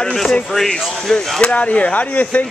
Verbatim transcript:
How do you think, freeze. Get out of here. How do you think